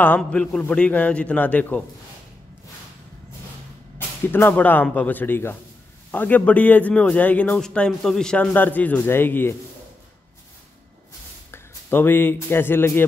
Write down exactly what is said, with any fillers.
हम बिल्कुल बड़ी गए जितना, देखो कितना बड़ा हम पर बछड़ी का। आगे बड़ी एज में हो जाएगी ना उस टाइम तो भी शानदार चीज हो जाएगी ये। तो भी कैसी लगी